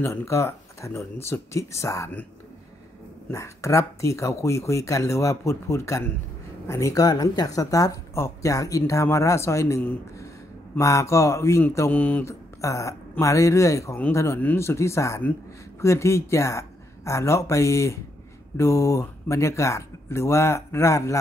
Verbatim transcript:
ถนนก็ถนนสุทธิสารนะครับที่เขาคุยคุยกันหรือว่าพูดพูดกันอันนี้ก็หลังจากสตาร์ทออกจากอินทามระซอยหนึ่งมาก็วิ่งตรงมาเรื่อยๆของถนนสุทธิสารเพื่อที่จะเลาะไปดูบรรยากาศหรือว่าราด